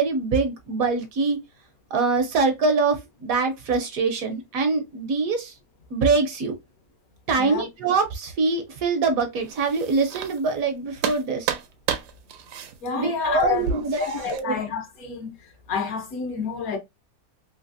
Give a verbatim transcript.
very big bulky uh, circle of that frustration, and these breaks you. Yeah. Tiny drops fee- fill the buckets. Have you listened about, like before this? Yeah, We yeah, all I know know. that, right? I have seen, I have seen, you know, like